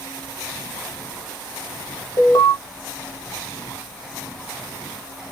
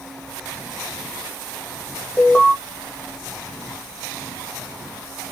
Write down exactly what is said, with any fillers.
(no speech)